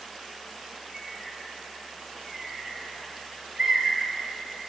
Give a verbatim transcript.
(no speech)